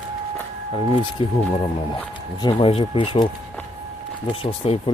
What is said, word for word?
армійський гумор у мене. Вже майже прийшов до шостої